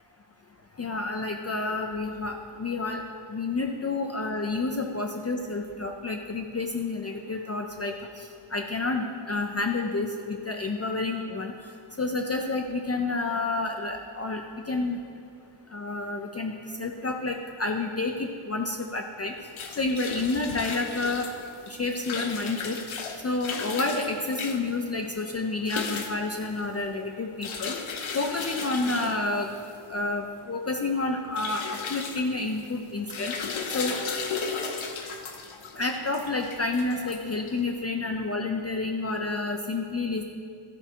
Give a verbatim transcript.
Yeah, like uh, we ha- we all we need to uh, use a positive self-talk, like replacing the negative thoughts, like I cannot uh, handle this, with the empowering one. So such as like we can uh, r- or we can uh, we can self-talk like I will take it one step at a time. So your inner dialogue uh, shapes your mindset. So avoid excessive news like social media comparison or uh, negative people. Focusing on uh, uh, focusing on uh, uplifting input instead. So act of like kindness, like helping a friend and volunteering or uh, simply listening